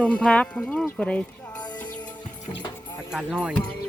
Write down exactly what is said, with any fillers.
ต้มพักเนาะก็ได้อากาศน้อย